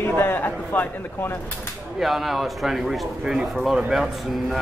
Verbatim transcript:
There at the fight in the corner. Yeah, I know I was training Reece McKerney for a lot of bouts, and uh,